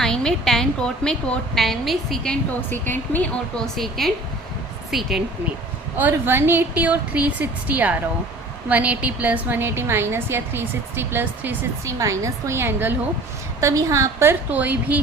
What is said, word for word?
Sign में, tan taught में, taught tan में, सीकेंट टोसीकेंट में और टोसीकेंट सीकेंट में। और वन एटी और थ्री सिक्सटी आ रहा हो, one eighty plus one eighty minus या three sixty plus three sixty minus कोई एंगल हो, तब यहाँ पर कोई भी